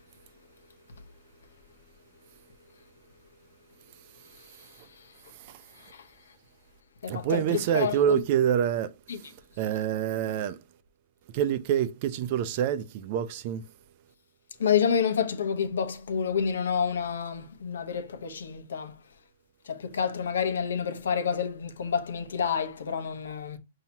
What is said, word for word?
E poi invece ti volevo chiedere, eh, che, li- che- che cintura sei di kickboxing? Ma diciamo io non faccio proprio kickbox puro, quindi non ho una, una vera e propria cinta. Cioè più che altro magari mi alleno per fare cose, combattimenti light, però non...